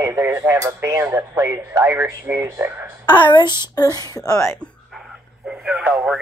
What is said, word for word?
They have a band that plays Irish music. Irish? All right. So we're